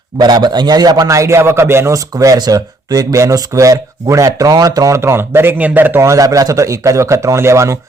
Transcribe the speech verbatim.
બરાબર. અહીંયાથી આપણને આઈડિયા આવે કે બે નો સ્ક્વેર છે તો એક બે નો સ્ક્વેર ગુણ્યા ત્રણ ત્રણ ત્રણ દરેકની અંદર ત્રણ જ આપેલા છે તો એક જ વખત ત્રણ લેવાનું.